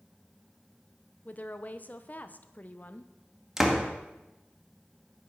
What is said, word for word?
Whither away so fast, pretty one?